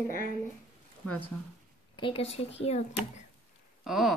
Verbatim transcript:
aan. Wat dan? Kijk, als ik hier op druk. Oh.